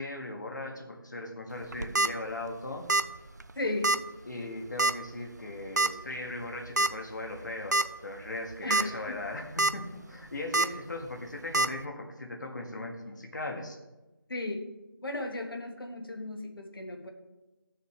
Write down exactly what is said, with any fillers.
ebrio, borracho, porque soy responsable, soy el que lleva el auto. Sí. Y tengo que decir que estoy ebrio y borracho y que por eso bailo feo, pero en realidad es que no sé bailar. Y es bien chistoso porque sí tengo ritmo, porque sí te toco instrumentos musicales. Sí. Bueno, yo conozco muchos músicos que no pueden.